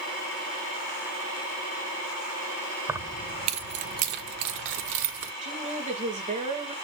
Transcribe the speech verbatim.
Do you know that his very